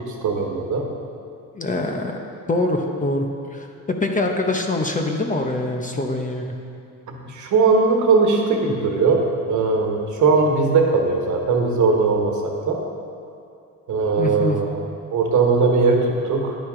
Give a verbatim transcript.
ustalarında. Ee, doğru, doğru. E peki arkadaşın alışabildi mi oraya, yani Slovenya'ya? Şu anlık alıştı gibi duruyor. Ee, şu an bizde kalıyor zaten. Biz orada olmasak da. Ee, Hı hı. Oradan ona bir ev tuttuk.